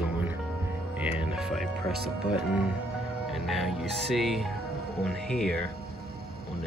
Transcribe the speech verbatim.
And if I press a button, and now you see on here, on